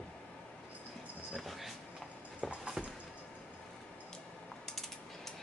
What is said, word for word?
That's it, okay.